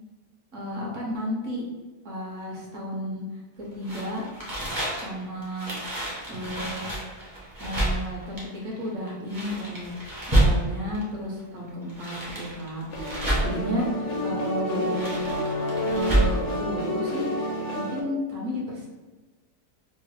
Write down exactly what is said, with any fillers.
Eee, apa, nanti pas tahun ketiga sama, eee eee, tahun ketiga tuh udah ini gitu, jalannya terus tahun keempat gitu kan. Jadinya kalau dari, eee, guru sih mungkin kami dipers